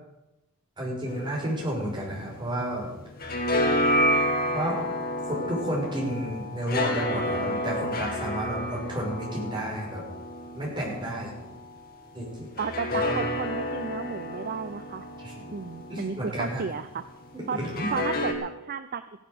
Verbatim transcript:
เอาจริงๆน่าชื่นชมเหมือนกันนะครับเพราะว่าเพราะทุกคนกินเนื้อวัวกันหมดแล้วแต่ผมรักสามารถอดทนไม่กินได้แบบไม่แต่งได้จริงๆต่อจากการอดทนไม่กินเนื้อหมูไม่ได้นะคะอันนี้คือข้อเสียค่ะเพราะเพราะถ้าเกิดแบบห้ามตักอีก